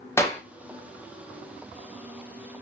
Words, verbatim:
(no speech)